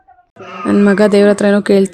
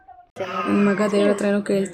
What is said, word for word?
ನನ್ನ ಮಗ ದೇವ್ರ ಹತ್ರ ಏನೋ ಕೇಳ್ತಾ